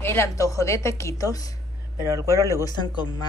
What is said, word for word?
El antojo de taquitos, pero al güero le gustan con más